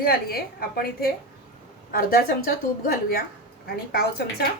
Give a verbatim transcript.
झाली आहे. आपण इथे अर्धा चमचा तूप घालूया आणि पाव चमचा